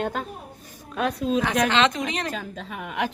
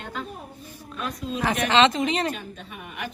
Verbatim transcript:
ਆ ਤਾਂ ਆ ਸੂਰਜ ਆ ਚੂੜੀਆਂ ਨੇ ਚੰਦ ਹਾਂ